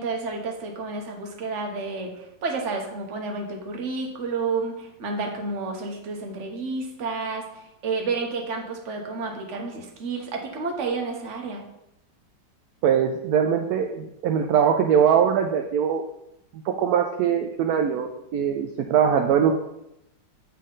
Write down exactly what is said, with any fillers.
Entonces ahorita estoy como en esa búsqueda de, pues ya sabes, como poner bonito el currículum, mandar como solicitudes de entrevistas, eh, ver en qué campos puedo como aplicar mis skills. ¿A ti cómo te ha ido en esa área? Pues realmente en el trabajo que llevo ahora ya llevo un poco más que, que un año y estoy trabajando en un